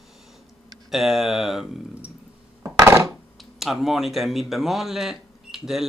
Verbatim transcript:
eh, armonica in mi bemolle del